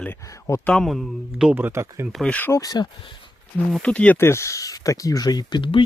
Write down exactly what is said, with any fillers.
От там добре так він пройшовся. Тут є теж такі вже і підбиті.